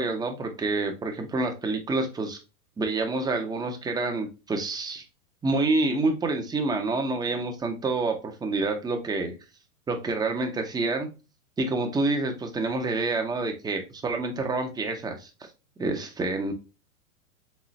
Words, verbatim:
¿no? Porque, por ejemplo, en las películas, pues veíamos a algunos que eran, pues, muy, muy por encima, ¿no? No veíamos tanto a profundidad lo que, lo que realmente hacían. Y como tú dices, pues teníamos la idea, ¿no? De que pues, solamente roban piezas. Este,